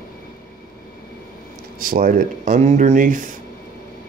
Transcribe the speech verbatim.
Slide it underneath